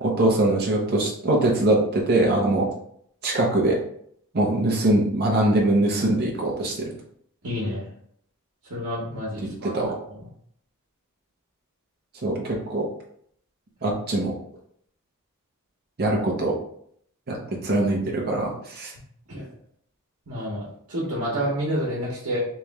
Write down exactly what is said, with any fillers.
お父さんの仕事を手伝ってて、あのもう近くでもう盗ん、学んでも盗んでいこうとしてるといいね。それはマジ言ってたわ。そう、結構、あっちもやることをやって貫いてるから、まあまあ、ちょっとまたみんなと連絡して、